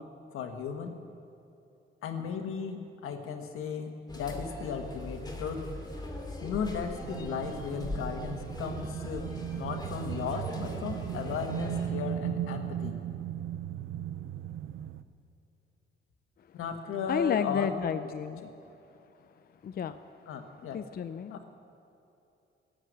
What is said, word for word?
for human, and maybe I can say that is the ultimate truth. You know, that's the life where guidance comes uh, not from laws but from awareness, care, and empathy. And I after like that our idea. discussion, Yeah, uh, yeah, please tell me. uh,